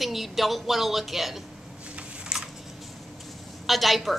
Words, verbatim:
thing you don't want to look in. A diaper.